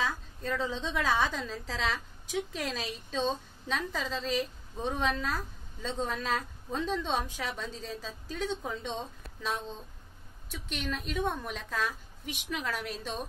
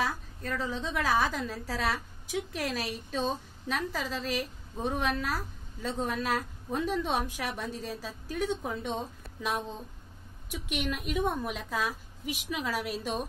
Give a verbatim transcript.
ಎರಡು ಲಘುಗಳಾದ ನಂತರ ಚುಕ್ಕೆಯನ್ನು ಇಟ್ಟು ನಂತರದಲ್ಲಿ ಗುರುವನ್ನ ಲಘುವನ್ನ ಒಂದೊಂದು ಅಂಶ ಬಂದಿದೆ ಅಂತ ತಿಳಿದುಕೊಂಡು ನಾವು ಚುಕ್ಕೆಯನ್ನು ಇಡುವ ಮೂಲಕ ವಿಷ್ಣು ಗಣವೆಂದು